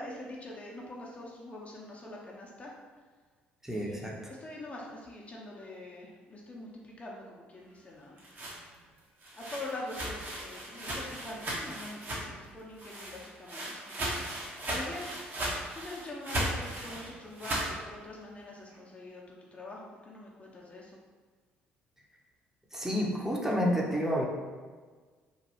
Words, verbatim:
ese dicho de no pongas todos tus huevos en una sola canasta, Sí, eh, exacto. estoy nomás así echándole, le estoy multiplicando, como quien dice, la, a todos lados, eh, le estoy picando, ¿no? No, no poniendo en básicamente. Muy bien, tú me has dicho alguna vez que has hecho muchos trabajos, de otras maneras has conseguido tu, tu trabajo, ¿por qué no me cuentas de eso? Sí, justamente te iba